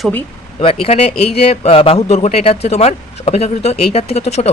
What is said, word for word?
ছবি। এবার এখানে এই যে বাহুর দৈর্ঘ্যটা এটা হচ্ছে তোমার অপেক্ষাকৃত এইটার থেকে তো ছোট,